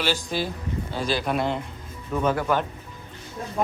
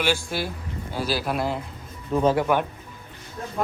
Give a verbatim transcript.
চলে এসেছি এই যে এখানে দুভাগে পাট